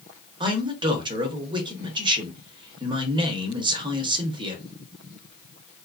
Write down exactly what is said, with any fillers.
I am the daughter of a wicked magician, and my name is Hyacinthia.